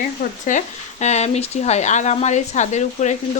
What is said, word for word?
হচ্ছে মিষ্টি হয়। আর আমার এই ছাদের উপরে কিন্তু